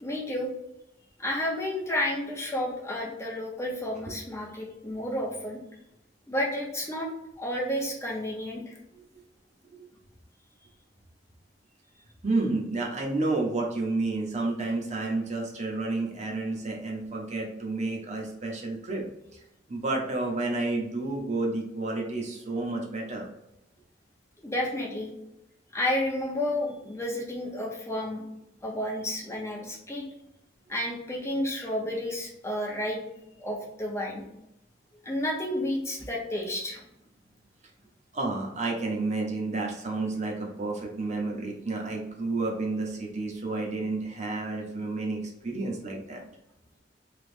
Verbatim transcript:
Me too. I have been trying to shop at the local farmers market more often, but it's not always convenient. Hmm, now I know what you mean. Sometimes I'm just uh, running errands and forget to make a special trip. But uh, when I do go, the quality is so much better. Definitely. I remember visiting a farm uh, once when I was kid and picking strawberries uh, right off the vine. Nothing beats that taste. Ah, I can imagine that sounds like a perfect memory. Now, I grew up in the city, so I didn't have many experience like that.